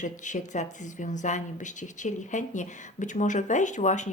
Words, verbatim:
że się tacy związani byście chcieli chętnie być może wejść właśnie